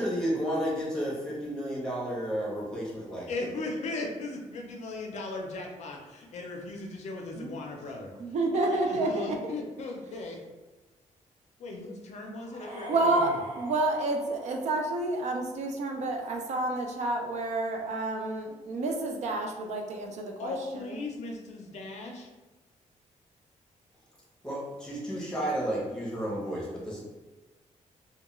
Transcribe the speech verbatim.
The iguana gets a fifty million dollar uh, replacement leg. It was a fifty million dollar jackpot and refuses to share with his iguana brother. Okay. Wait, whose turn was it? Well, well, it's it's actually um, Stu's turn, but I saw in the chat where um, Missus Dash would like to answer the question. Oh, please, Missus Dash. Well, she's too shy to like use her own voice, but this